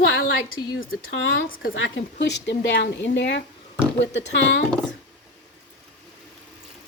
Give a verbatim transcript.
why I like to use the tongs, because I can push them down in there with the tongs.